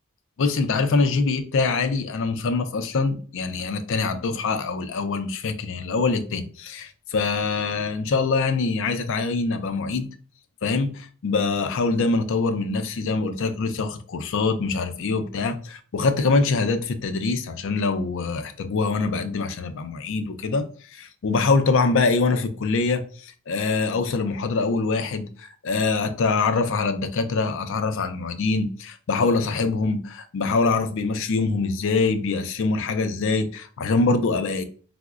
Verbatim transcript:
بص، انت عارف انا الجي بي اي بتاعي عالي، انا مصنف اصلا، يعني انا التاني على الدفعه او الاول مش فاكر، يعني الاول التاني. فان شاء الله يعني عايز اتعين ابقى معيد، فاهم؟ بحاول دايما اطور من نفسي زي ما قلت لك، لسه واخد كورسات مش عارف ايه وبتاع، وخدت كمان شهادات في التدريس عشان لو احتاجوها وانا بقدم عشان ابقى معيد وكده. وبحاول طبعا بقى ايه وانا في الكليه، آه، اوصل المحاضره اول واحد، آه، اتعرف على الدكاتره، اتعرف على المعيدين، بحاول اصاحبهم، بحاول اعرف بيمشوا يومهم ازاي، بيقسموا الحاجه ازاي، عشان برضو ابقى